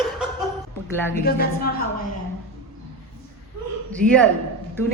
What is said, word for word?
Pag lagi because that's not how I am. Real.